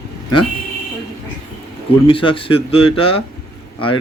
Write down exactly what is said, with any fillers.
হ্যাঁ, কলমি শাক সেদ্ধ এটা। আর